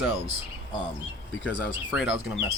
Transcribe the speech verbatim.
themselves um, because I was afraid I was going to mess